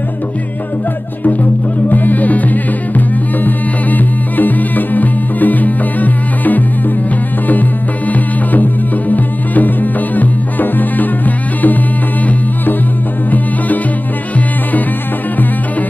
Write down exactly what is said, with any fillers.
(no speech)